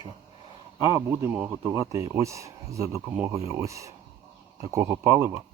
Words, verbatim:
А будемо готувати ось за допомогою ось такого палива.